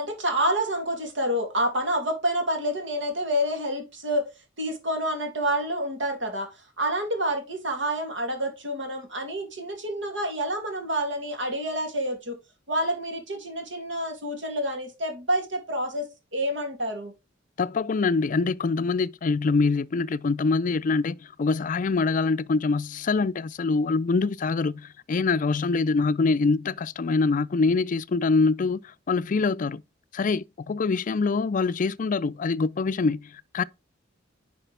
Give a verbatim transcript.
అంటే చాలా సంకోచిస్తారు. ఆ పని అవ్వకపోయినా పర్లేదు, నేనైతే వేరే హెల్ప్స్ తీసుకోను అన్నట్టు వాళ్ళు ఉంటారు కదా! అలాంటి వారికి సహాయం అడగొచ్చు మనం అని చిన్న చిన్నగా ఎలా మనం వాళ్ళని అడిగేలా చేయొచ్చు? వాళ్ళకి మీరిచ్చే చిన్న చిన్న సూచనలు గాని, స్టెప్ బై స్టెప్ ప్రాసెస్ ఏమంటారు? తప్పకుండా అండి. అంటే కొంతమంది చ ఇట్లా మీరు చెప్పినట్లే కొంతమంది ఎట్లా అంటే ఒక సహాయం అడగాలంటే కొంచెం అస్సలంటే అస్సలు వాళ్ళు ముందుకు సాగరు. ఏ నాకు అవసరం లేదు. నాకు నేను ఎంత కష్టమైనా నాకు నేనే చేసుకుంటానన్నట్టు వాళ్ళు ఫీల్ అవుతారు. సరే ఒక్కొక్క విషయంలో వాళ్ళు చేసుకుంటారు. అది గొప్ప విషయమే. క